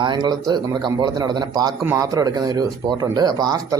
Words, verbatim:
കായംകുളത്ത് നമ്മുടെ കമ്പോളത്തിനവിടെ തന്നെ പാക്ക് മാത്രം എടുക്കുന്ന ഒരു സ്പോട്ടുണ്ട്. അപ്പോൾ ആ സ്ഥലം